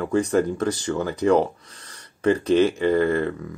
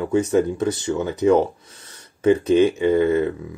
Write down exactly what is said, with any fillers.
Questa è l'impressione che ho, perché eh,